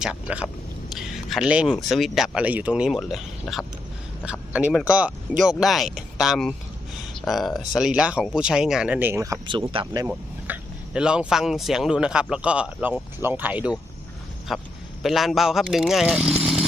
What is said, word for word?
จับนะครับคันเร่งสวิตช์ดับอะไรอยู่ตรงนี้หมดเลยนะครับนะครับอันนี้มันก็โยกได้ตามสรีระของผู้ใช้งานนั่นเองนะครับสูงต่ำได้หมดเดี๋ยวลองฟังเสียงดูนะครับแล้วก็ลองลองถ่ายดูครับเป็นลานเบาครับดึงง่ายฮะ